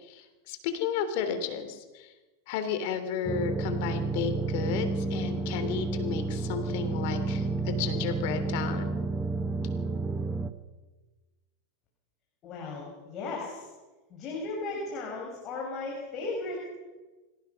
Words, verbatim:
Speaking of villages, have you ever combined baked goods and candy to make something like a gingerbread town? Well, yes. Gingerbread towns are my favorite